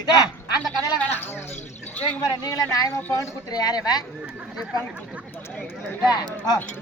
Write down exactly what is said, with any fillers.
அந்த கடையில வேணாம். நீங்க நீங்களே நியாயமா பவுண்ட் கொடுத்துரு. யாரேவா நீ பவுண்ட்